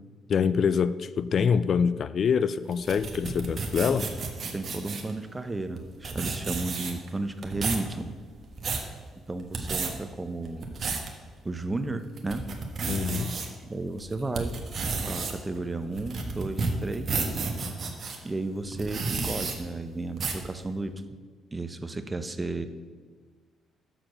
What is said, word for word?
E a empresa, tipo, tem um plano de carreira? Você consegue crescer dentro dela? Tem todo um plano de carreira. Eles chamam de plano de carreira Y. Então você entra como o júnior, né? E aí você vai para a categoria um, dois, três. E aí você escolhe, né? Aí vem a bifurcação do Y. E aí se você quer ser